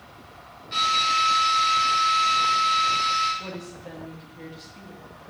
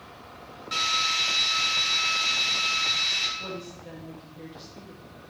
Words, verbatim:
What is it that we need to hear to speak about?